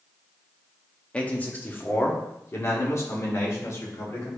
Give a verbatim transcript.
eighteen sixty-four, unanimous nomination as Republican